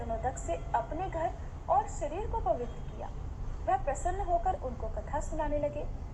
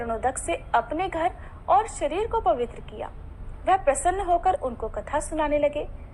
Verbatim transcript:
अरुणोदक से अपने घर और शरीर को पवित्र किया। वह प्रसन्न होकर उनको कथा सुनाने लगे।